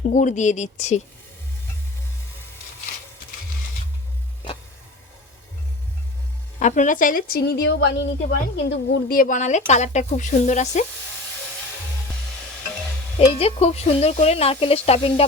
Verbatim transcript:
গুড় দিয়ে দিচ্ছি। আপনারা চাইলে চিনি দিয়েও বানিয়ে নিতে পারেন, কিন্তু গুড় দিয়ে বানালে কালারটা খুব সুন্দর আসে। এই যে খুব সুন্দর করে নারকেলের স্টাফিংটা